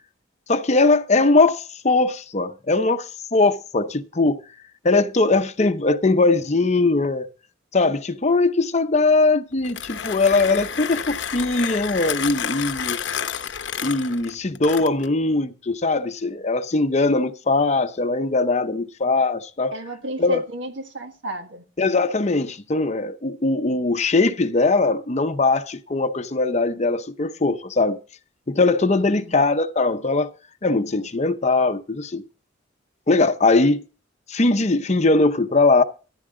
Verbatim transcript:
Só que ela é uma fofa, é uma fofa, tipo, ela é to... ela tem, ela tem vozinha, sabe? Tipo, ai, que saudade, tipo, ela, ela é toda fofinha e, e, e se doa muito, sabe? Se- Ela se engana muito fácil, ela é enganada muito fácil, tal. É uma Ela- princesinha disfarçada. Exatamente. Então, é, o, o, o shape dela não bate com a personalidade dela super fofa, sabe? Então ela é toda delicada e tal. Então ela é muito sentimental e coisa assim. Legal. Aí, fim de, fim de ano eu fui pra lá.